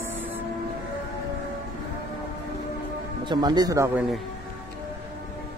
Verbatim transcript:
Macam mandi sudah aku ini.